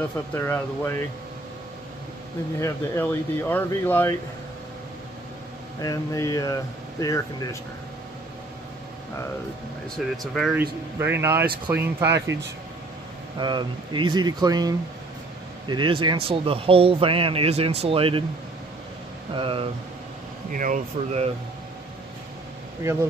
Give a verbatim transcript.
Stuff up there out of the way. Then you have the L E D R V light and the uh, the air conditioner. Uh, like I said, it's a very very nice clean package, um, easy to clean. It is insulated. The whole van is insulated. Uh, you know, for the we got a little